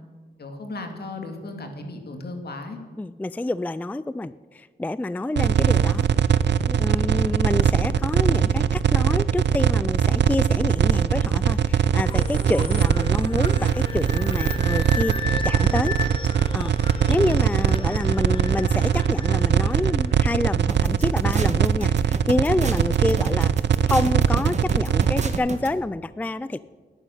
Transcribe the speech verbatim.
kiểu, không làm cho đối phương cảm thấy bị tổn thương quá ấy. Ừm, mình sẽ dùng lời nói của mình để mà nói lên cái điều đó. Ừm, mình sẽ có những cái cách nói, trước tiên là mình sẽ chia sẻ nhẹ nhàng với họ thôi, à, về cái chuyện là mình mong muốn và cái chuyện mà người kia chạm tới. Ờ, nếu như mà, gọi là, mình mình sẽ chấp nhận là mình nói hai lần hoặc thậm chí là ba lần luôn nha. Nhưng nếu như mà người kia, gọi là, không có chấp nhận cái ranh giới mà mình đặt ra đó thì